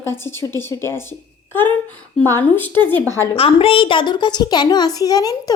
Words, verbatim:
কাছে ছুটে ছুটে আসি, কারণ মানুষটা যে ভালো। আমরা এই দাদুর কাছে কেন আসি জানেন তো?